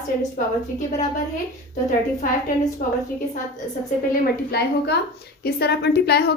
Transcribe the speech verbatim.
Ten raised to power three के बराबर है, तो thirty five ten raised to power three के साथ सबसे पहले मल्टीप्लाई होगा। किस तरह मल्टीप्लाई होगा?